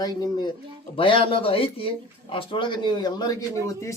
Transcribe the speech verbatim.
ನಿಮ್ಮ ಭಯ ಅನ್ನೋದು ಐತಿ. ಅಷ್ಟರೊಳಗೆ ನೀವು ಎಲ್ಲರಿಗೆ ನೀವು ತಿಳಿಸಿ